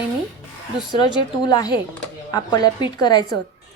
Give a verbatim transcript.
मी दुसरं जे टूल आहे आपल्याला पीठ करायचं